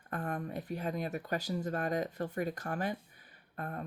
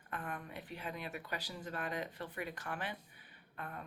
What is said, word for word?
Um, if you had any other questions about it, feel free to comment. Um,